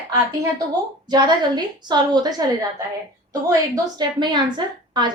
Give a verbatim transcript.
आती है तो वो ज्यादा जल्दी सॉल्व होता चले जाता है, तो वो एक दो स्टेप में ही आंसर आ